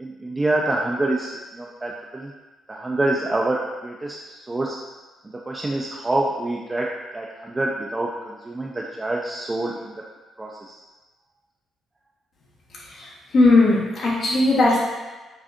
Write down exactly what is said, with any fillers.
In India, the hunger is you know palpable. The hunger is our greatest source. And the question is how we track that hunger without consuming the child's soul in the process. Hmm, actually, that's